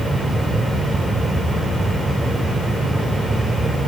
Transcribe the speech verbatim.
(no speech)